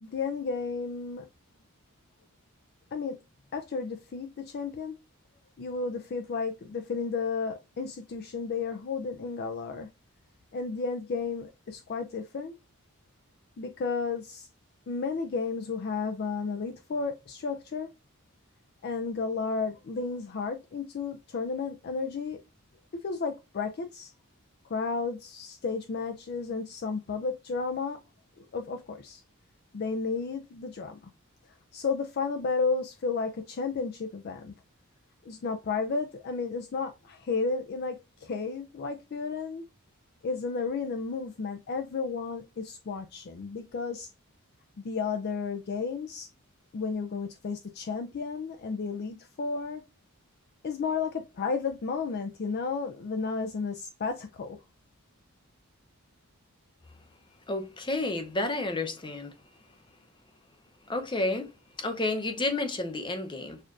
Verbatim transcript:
The end game, I mean, after you defeat the champion, you will defeat like defeating the institution they are holding in Galar. And the end game is quite different because many games will have an Elite Four structure, and Galar leans hard into tournament energy. It feels like brackets, crowds, stage matches, and some public drama. Of, of course, they need the drama. So the final battles feel like a championship event. It's not private. I mean, it's not hidden in a cave like building. It's an arena movement. Everyone is watching because the other games, when you're going to face the champion and the Elite Four, is more like a private moment, you know? Vanilla is a spectacle. Okay, that I understand. Okay. Okay, and you did mention the end game.